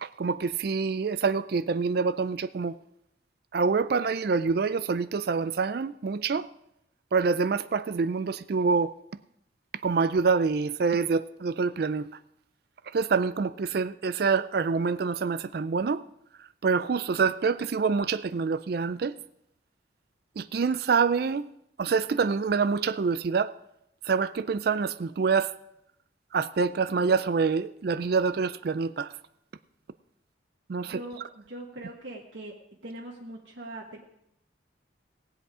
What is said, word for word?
Como que sí es algo que también debato mucho, como a Europa nadie lo ayudó, ellos solitos avanzaron mucho, pero las demás partes del mundo sí tuvo como ayuda de seres de, de otro planeta. Entonces también como que ese, ese argumento no se me hace tan bueno, pero justo, o sea, creo que sí hubo mucha tecnología antes, y quién sabe, o sea, es que también me da mucha curiosidad saber qué pensaban las culturas aztecas, mayas sobre la vida de otros planetas. No sé. Yo, yo creo que, que tenemos mucha, te-